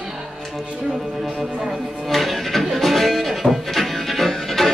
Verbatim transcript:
(no speech)